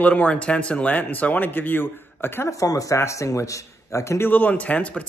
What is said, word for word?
A little more intense in Lent, and so I want to give you a kind of form of fasting which uh, can be a little intense, but